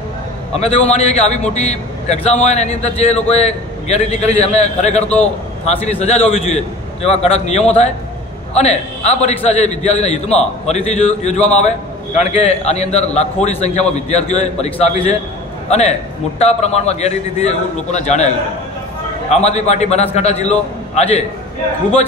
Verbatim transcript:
અમે તો એવું માનીએ કે આવી મોટી એક્ઝામ હોય ને એની અંદર જે લોકોએ ગેરરીતિ કરી છે એમને ખરેખર તો ફાંસીની સજા જ હોવી જોઈએ, તો એવા કડક નિયમો થાય અને આ પરીક્ષા છે વિદ્યાર્થીના હિતમાં ફરીથી યોજવામાં આવે, કારણ કે આની અંદર લાખોની સંખ્યામાં વિદ્યાર્થીઓએ પરીક્ષા આપી છે અને મોટા પ્રમાણમાં ગેરરીતિથી એવું લોકોને જાણે આવ્યું છે. આમ આદમી પાર્ટી બનાસકાંઠા જિલ્લો આજે ખૂબ જ